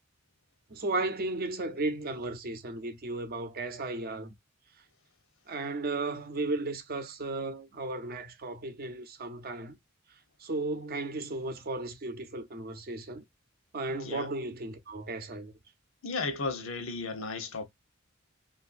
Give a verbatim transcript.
So I think it's a great conversation with you about S I R, and uh, we will discuss uh, our next topic in some time. So thank you so much for this beautiful conversation. And Yeah, what do you think about S I R? yeah, it was really a nice talk